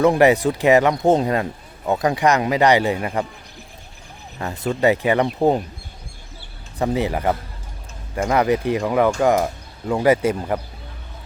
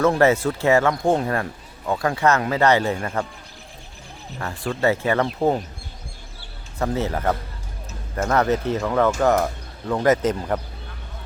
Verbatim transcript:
ลงได้สุดแค่ลำโพงแค่นั้นออกข้างๆไม่ได้เลยนะครับอ่าสุดได้แค่ลำโพงซ้ำนี่แหละครับแต่หน้าเวทีของเราก็ลงได้เต็มครับ